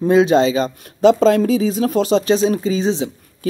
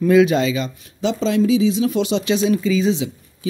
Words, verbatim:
मिल जाएगा। The primary reason for such as increases